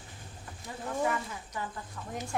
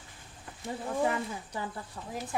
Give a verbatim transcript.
มันเอาจานค่ะจานตะเขา